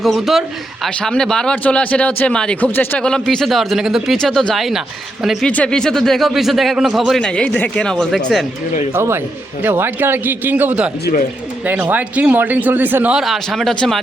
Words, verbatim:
কবুতর আর সামনে বারবার চলে আসে এটা হচ্ছে মাদি। খুব চেষ্টা করলাম পিছে দেওয়ার জন্য কিন্তু পিছে তো যাই না, মানে পিছে পিছে তো দেখো পিছে দেখার কোনো খবরই নাই। এই দেখেন অবল দেখছেন ও ভাই, এটা হোয়াইট কালার কি কিং কবুতর দেখেন, হোয়াইট কিং মল্টিং চলে দিচ্ছে নর আর সামনেটা হচ্ছে মাদি।